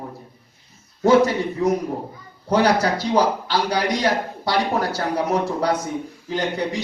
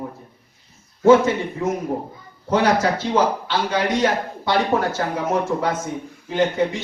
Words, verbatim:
moja. Wote ni viungo. Kwa natakiwa angalia palipo na changamoto basi irekebisha.